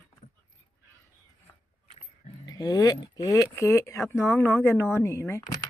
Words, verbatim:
เก๋เก๋เก๋ทับน้องน้องจะนอนหนีไหม